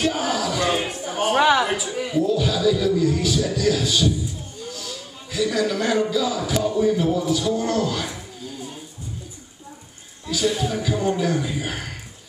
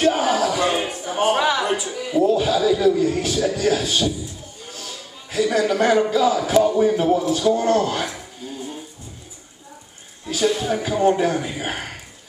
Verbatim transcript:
God. Yes, come on. Right. Oh, hallelujah. He said yes. Amen. The man of God caught wind of what was going on. He said, come on down here.